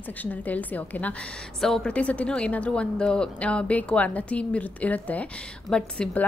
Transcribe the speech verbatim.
ಸೆಕ್ಷನಲ್ಲಿ ತಿಳಿಸಿ, ಓಕೆನಾ. ಸೊ ಪ್ರತಿ ಸತಿನೂ ಏನಾದರೂ ಒಂದು ಬೇಕು ಅನ್ನೋ ಥೀಮ್ ಇರ್ ಇರುತ್ತೆ ಬಟ್ ಸಿಂಪಲ್